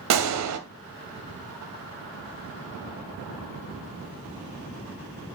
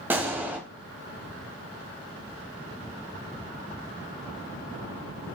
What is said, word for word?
(no speech)